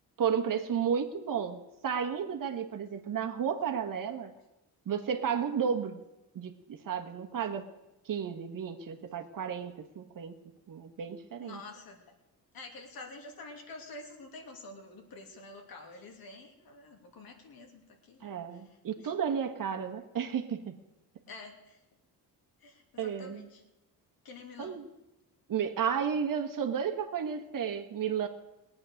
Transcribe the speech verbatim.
por um preço muito bom. Saindo dali, por exemplo, na rua paralela, você paga o dobro, de, sabe? Não paga quinze, vinte, você paga quarenta, cinquenta, assim, é bem diferente. Nossa. É que eles fazem justamente porque os suíços não têm noção do, do preço, né, local. Eles vêm e falam, ah, vou comer aqui mesmo, tá aqui. É, e tudo ali é caro, né? É, É. exatamente. Que nem Milão. Me- Ai, eu sou doida pra conhecer Milão.